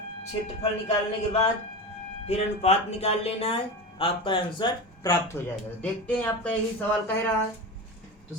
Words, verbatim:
क्षेत्रफल निकालने के बाद फिर अनुपात निकाल लेना है, आपका आंसर प्राप्त हो जाएगा। देखते हैं आपका यही सवाल कह रहा है।